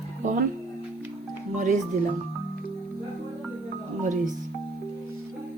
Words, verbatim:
এখন মরিচ দিলাম, মরিচ